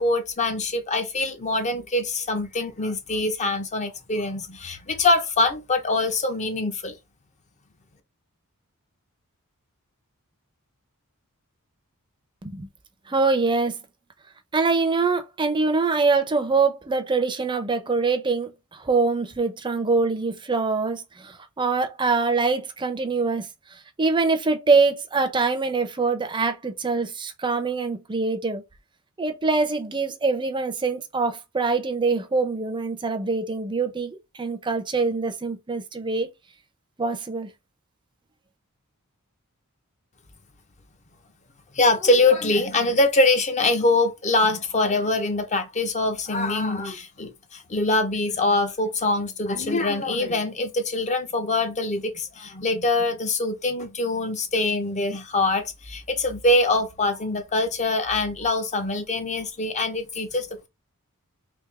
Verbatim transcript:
sportsmanship. I feel modern kids something miss these hands-on experience, which are fun but also meaningful. Oh yes, and I, you know, and you know, I also hope the tradition of decorating homes with rangoli, flowers, or uh, lights continues. Even if it takes a time and effort, the act itself is calming and creative. It plus it gives everyone a sense of pride in their home, you know, and celebrating beauty and culture in the simplest way possible. Yeah, absolutely. Another tradition I hope lasts forever in the practice of singing l- lullabies or folk songs to the children. Even if the children forgot the lyrics, later the soothing tunes stay in their hearts. It's a way of passing the culture and love simultaneously, and it teaches the